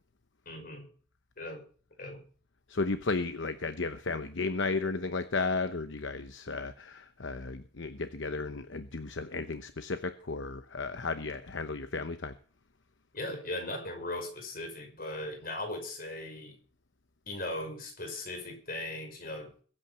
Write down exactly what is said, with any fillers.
Mhm. Yeah, yeah. So do you play like uh, do you have a family game night or anything like that, or do you guys uh, uh, get together and, and do some, anything specific, or uh, how do you handle your family time? Yeah, yeah, nothing real specific, but now I would say, you know, specific things, you know